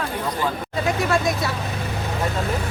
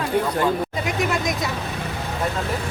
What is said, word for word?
Kibat like siya.